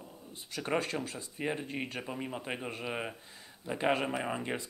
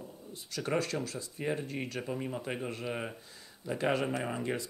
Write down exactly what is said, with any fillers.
z przykrością muszę stwierdzić, że pomimo tego, że lekarze mają angielski